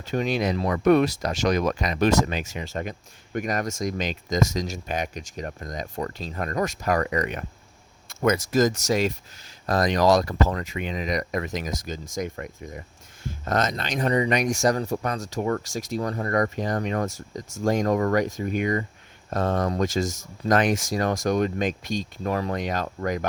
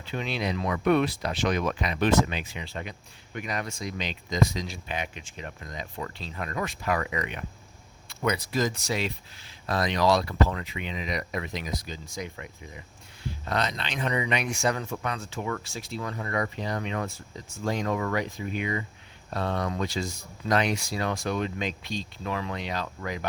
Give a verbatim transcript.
tuning and more boost, I'll show you what kind of boost it makes here in a second, we can obviously make this engine package get up into that fourteen hundred horsepower area, where it's good, safe, uh, you know, all the componentry in it, everything is good and safe right through there. Uh, nine hundred ninety-seven foot-pounds of torque, sixty-one hundred R P M, you know, it's, it's laying over right through here, um, which is nice, you know, so it would make peak normally out right about